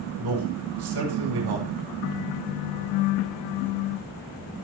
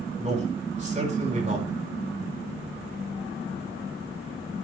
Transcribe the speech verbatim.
No, certainly not.